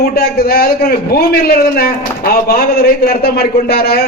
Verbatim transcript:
ಊಟ ಆಗ್ತದೆ. ಅದಕ್ಕೆ ಭೂಮಿ ಇಲ್ಲದನ್ನ ಆ ಭಾಗದ ರೈತರು ಅರ್ಥ ಮಾಡಿಕೊಂಡಾರ.